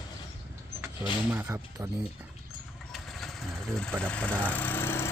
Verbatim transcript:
สวยมากๆครับตอนนี้เริ่มประดับประดา